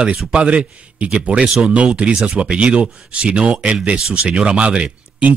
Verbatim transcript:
de su padre y que por eso no utiliza su apellido, sino el de su señora madre.